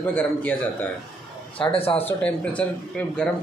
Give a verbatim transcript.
पे गर्म किया जाता है। साढ़े सात सौ टेम्परेचर पे गर्म